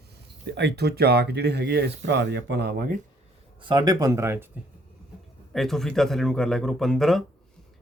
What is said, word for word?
ਤੇ ਇੱਥੋਂ ਚਾਕ ਜਿਹੜੇ ਹੈਗੇ ਆ ਇਸ ਭਰਾ ਦੇ ਆਪਾਂ ਲਾਵਾਂਗੇ ਸਾਢੇ ਪੰਦਰਾਂ ਇੰਚ ਦੇ। ਇੱਥੋਂ ਫੀਤਾ ਥੱਲੇ ਨੂੰ ਕਰ ਲਿਆ ਕਰੋ ਪੰਦਰਾਂ